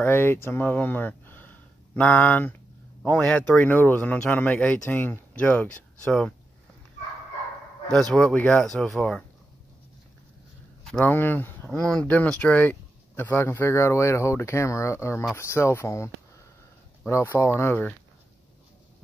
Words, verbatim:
eight, some of them are nine. I only had three noodles and I'm trying to make eighteen jugs. So that's what we got so far. But I'm gonna, I'm gonna demonstrate if I can figure out a way to hold the camera or my cell phone without falling over.